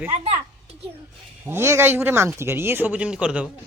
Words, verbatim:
ये गाइस गोटे मानती कर ये सब जमी करदेव